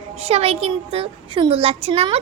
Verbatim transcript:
সবাই কিন্তু সুন্দর লাগছে না আমার?